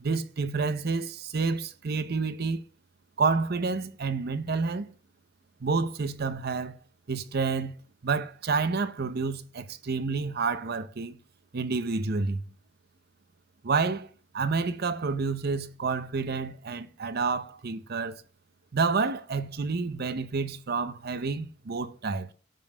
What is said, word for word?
This differences shapes creativity, confidence and mental health. Both systems have strength, but China produce extremely hardworking individually, while America produces confident and adapt thinkers. The world actually benefits from having both types.